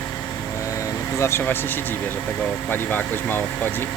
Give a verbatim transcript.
no to zawsze właśnie się dziwię, że tego paliwa jakoś mało wchodzi.